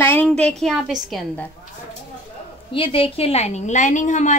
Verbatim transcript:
lining देखिए आप इसके अंदर, ये देखिए लाइनिंग लाइनिंग हमारी